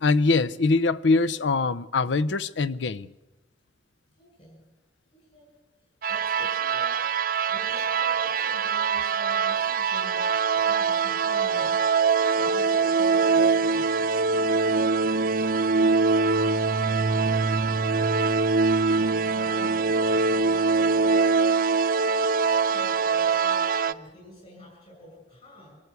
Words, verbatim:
And yes, it, it appears on Avengers Endgame. Okay, okay, that's good to know. Because I have watched the second season of WandaVision, but I didn't get very interested because characters, you know, they didn't say have to overcome.